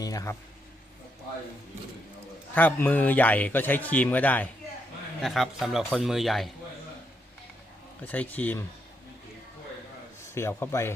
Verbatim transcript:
นี่นะครับถ้ามือใหญ่ก็ใช้ครีมก็ได้นะครับสำหรับคนมือใหญ่ก็ใช้ครีมเสียบเข้าไป